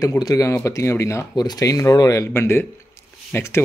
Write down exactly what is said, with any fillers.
கொடுத்துருக்காங்க. பார்த்திங்க அப்படின்னா ஒரு ஸ்ட்ரெயினரோட ஒரு எல்பண்டு. நெக்ஸ்ட்டு